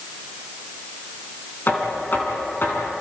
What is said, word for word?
(no speech)